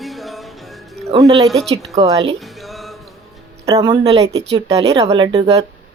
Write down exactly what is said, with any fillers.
ఉండలు అయితే చుట్టుకోవాలి. రవ్వ ఉండలు అయితే చుట్టాలి. రవ్వ లడ్డుగా